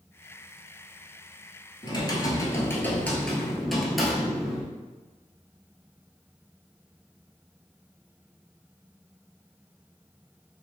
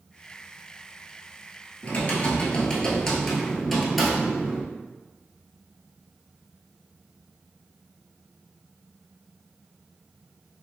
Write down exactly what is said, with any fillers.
(no speech)